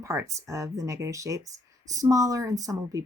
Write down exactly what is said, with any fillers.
parts of the negative shapes smaller and some will be